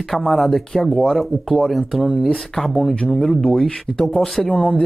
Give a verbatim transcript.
camarada aqui agora, o cloro entrando nesse carbono de número dois. Então, qual seria o nome desse